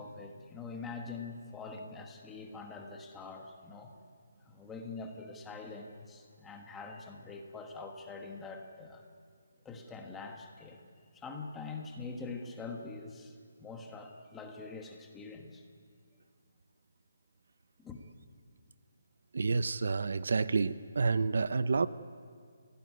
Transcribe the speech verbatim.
of it. You know, imagine falling asleep under the stars, you know, uh, waking up to the silence and having some breakfast outside in that uh, pristine landscape. Sometimes nature itself is most uh, luxurious experience. Yes, uh, exactly. And uh, I'd love